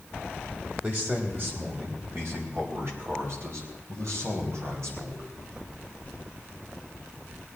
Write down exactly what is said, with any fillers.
They sang this morning, these impoverished choristers, with a solemn transport.